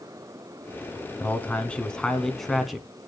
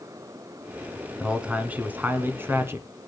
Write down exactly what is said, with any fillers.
At all times she was highly tragic.